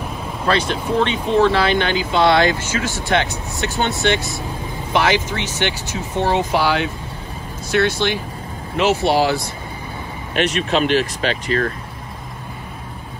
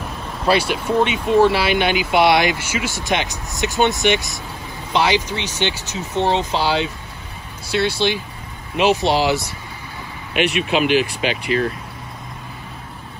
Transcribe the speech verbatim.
priced at forty-four thousand nine hundred ninety-five dollars. Shoot us a text, six one six, five three six, two four zero five. Seriously, no flaws, as you come to expect here.